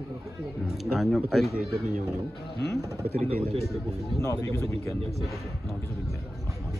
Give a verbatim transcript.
ah ñoom ay jot na ñëw ñëw. autorité yi non fii gisaguñ kenn non gisaguñ kenn.